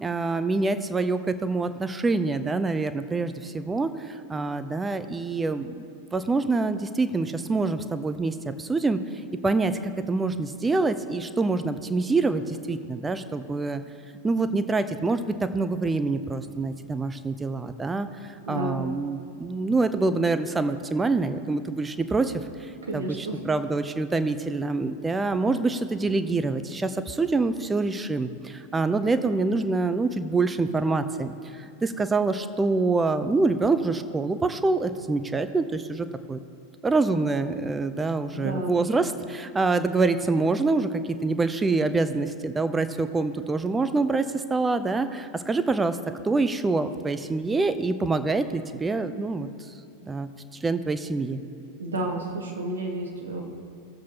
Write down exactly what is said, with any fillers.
а, менять свое к этому отношение, да, наверно, прежде всего. А, да, и, возможно, действительно, мы щас сможем с тобой вместе обсудим и понять, как это можно сделать и что можно оптимизировать действительно, да, чтобы, ну вот, не тратить, может быть, так много времени просто на эти домашние дела, да. Да. Ам, ну, это было бы, наверно, самое оптимальное. Я думаю, ты будешь не против. Это обычно, Конечно. правда, очень утомительно. Да, может быть, что-то делегировать. Сейчас обсудим, всё решим. А, но для этого мне нужно, ну, чуть больше информации. Ты сказала, что, ну, ребенок уже в школу пошел, это замечательно, то есть уже такой разумный, э, да, уже Да. возраст. А, договориться можно, уже какие-то небольшие обязанности, да, убрать свою комнату тоже можно убрать со стола, да. А скажи, пожалуйста, кто еще в твоей семье и помогает ли тебе, ну вот, да, член твоей семьи? Да, слушай, у меня есть, э